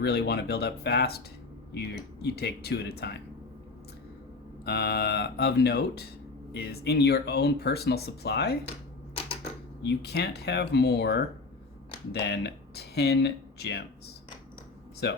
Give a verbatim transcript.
really want to build up fast, you you take two at a time. Uh, of note is in your own personal supply, you can't have more than ten gems. So